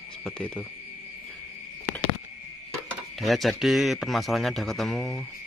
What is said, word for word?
seperti itu. Ya, jadi permasalahannya udah ketemu.